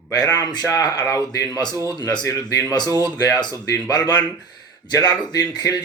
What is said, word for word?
Bahram Shah, Alauddin Masood, Naseeruddin Masood, Ghiyasuddin Balban, Jalaluddin Khilji,